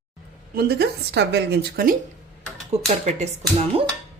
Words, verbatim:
ముందుగా స్టవ్ వెలిగించుకొని కుక్కర్ పెట్టేసుకుందాము.